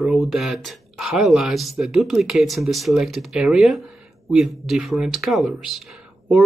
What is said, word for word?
row that highlights the duplicates in the selected area with different colors, or